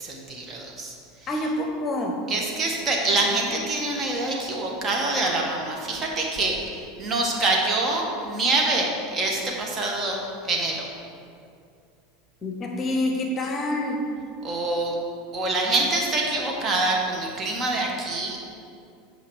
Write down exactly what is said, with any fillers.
centígrados. Ay, ¿a poco? Es que este, la gente tiene una idea equivocada de Alabama. Fíjate que nos cayó nieve este pasado enero. Fíjate, ¿qué tal? O, o la gente está equivocada con el clima de aquí